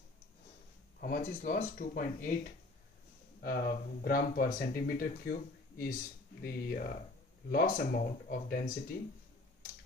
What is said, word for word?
How much is loss? two point eight uh, gram per centimeter cube is the uh, loss amount of density